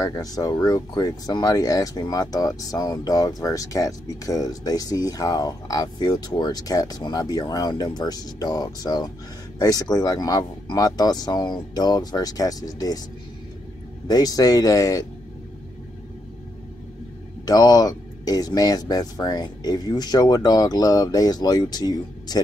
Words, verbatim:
So real quick, somebody asked me my thoughts on dogs versus cats because they see how I feel towards cats when I be around them versus dogs. So basically, like my my thoughts on dogs versus cats is this. They say that dog is man's best friend. If you show a dog love, they is loyal to you to